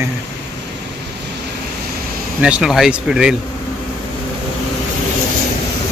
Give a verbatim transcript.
National high speed rail.